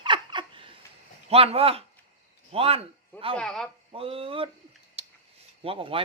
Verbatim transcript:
ฮ้อนวะฮ้อนเอ้าปื๊ดหัวบอกไว้